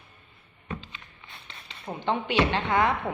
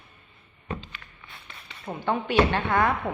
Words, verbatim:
ผมต้องเปลี่ยนนะคะผม